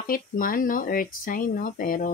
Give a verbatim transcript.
Bakit man, no? Earth sign, no? Pero